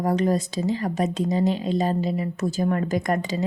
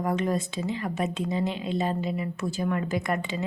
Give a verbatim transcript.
ಯಾವಾಗಲೂ ಅಷ್ಟೇ ಹಬ್ಬದ ದಿನನೇ ಇಲ್ಲ ಅಂದರೆ ನಾನು ಪೂಜೆ ಮಾಡಬೇಕಾದ್ರೇ